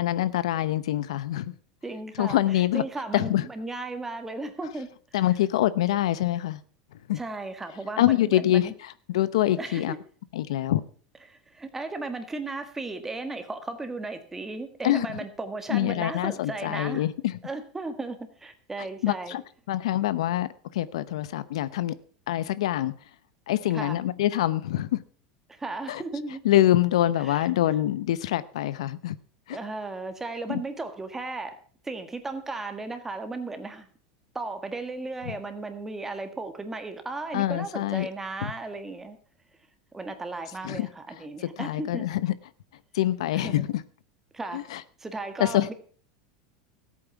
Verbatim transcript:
อันนั้นอันตรายจริง ๆ ค่ะ จริงคทุก่ะ วันนี้แจบบ ริงค่ะ แต่ มัน บ มันง่ายมากเลย นะ แต่บางทีก็อดไม่ได้ใช่ไหมคะ? ใช่ค่ะ เพราะว่าอ้าว มัน อยู่ดมัน ี มัน ๆ รู้ตัวอีกที อ้าว มาอีกแล้ว เอ๊ะ ทำไมมันขึ้นหน้าฟีด เอ๊ะ ไหนขอเข้าไปดูหน่อยสิ เอ๊ะ ทำไมมันโพรโมชัมนีมันอะไรน่าสนใจน่าสนใจ นะ ใชบา่ งครั้ง ๆ บางครั้งแบบว่า โอเค เปิดโทรศัพท์อยากทำ ย อะไรสักอย่าง ไอ้สิ่งคน่ั้นน่ะะ ไม่ได้ทำ ค่ะ ลืม โดนแบบว่า โดน distract ไปค่ะ เออ ใช่ แล้วมันไม่จบอยู่แค่สิ่งที่ต้องการด้วยนะคะ แล้วมันเหมือน ห ต่อไปได้เรื่อย ๆ อะ มัน มันมีอะไรโผล่ขึ้นมาอีก อ้อ อันอา นี้ก็น่าใชสนใจน่ ะ อะไรอย่างเงี้ย มันอันตรายมากเลยอะค่ะ อันนี้เนสุี่ย ดท้ายก็ จิ้มไป ค่ะ สุดท้ายแกต็ ่ส่วน